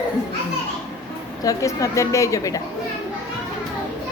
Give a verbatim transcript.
ચોક્કસ નથી બે જો બેટા.